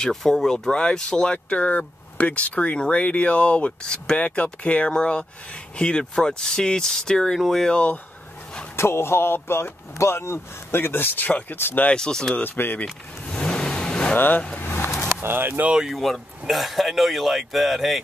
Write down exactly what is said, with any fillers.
your four-wheel drive selector, big screen radio with backup camera, heated front seats, steering wheel, tow haul bu button. Look at this truck, it's nice. Listen to this baby. Huh? I know you want to, I know you like that. Hey.